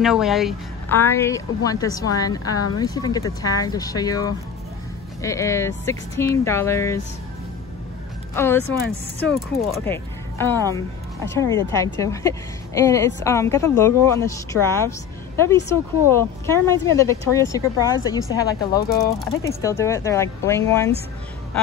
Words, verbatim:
No way, I I want this one. Um, let me see if I can get the tag to show you. It is sixteen dollars. Oh, this one is so cool. Okay, um, I was trying to read the tag too. And it's um, got the logo on the straps. That'd be so cool. Kind of reminds me of the Victoria's Secret bras that used to have like the logo. I think they still do it. They're like bling ones.